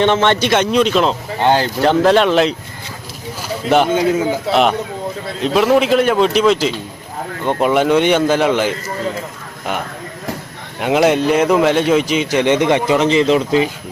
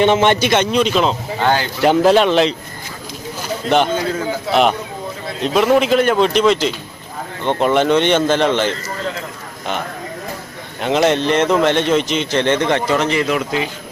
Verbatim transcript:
മാറ്റി കഞ്ഞി കുടിക്കണോ? ചന്തലുള്ള ഇതാ ആ ഇവിടുന്ന് കുടിക്കണില്ല, വീട്ടിൽ പോയിട്ട്. അപ്പൊ കൊള്ളന്നൂര് ചന്തലുള്ള ആ ഞങ്ങളെല്ലേതും വില ചോദിച്ച് ചിലത് കച്ചവടം ചെയ്ത് കൊടുത്ത്